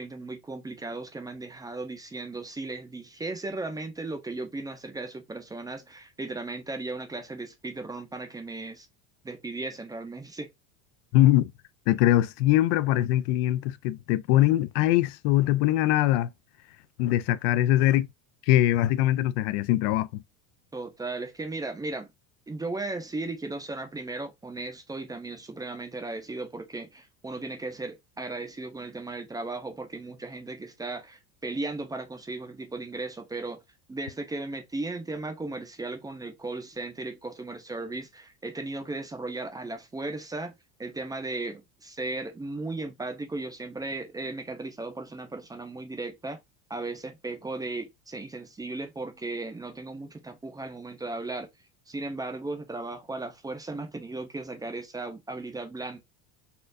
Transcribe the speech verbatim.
muy complicados que me han dejado diciendo, si les dijese realmente lo que yo opino acerca de sus personas, literalmente haría una clase de speedrun para que me s- despidiesen realmente. Te creo, siempre aparecen clientes que te ponen a eso, te ponen a nada de sacar ese ser que básicamente nos dejaría sin trabajo. Total, es que mira, mira, yo voy a decir y quiero ser primero honesto y también supremamente agradecido porque uno tiene que ser agradecido con el tema del trabajo porque hay mucha gente que está peleando para conseguir cualquier tipo de ingreso, pero desde que me metí en el tema comercial con el call center y customer service, he tenido que desarrollar a la fuerza el tema de ser muy empático. Yo siempre eh, me he caracterizado por ser una persona muy directa, a veces peco de ser insensible porque no tengo muchas tapujas al momento de hablar. Sin embargo, el trabajo a la fuerza me ha tenido que sacar esa habilidad blanda.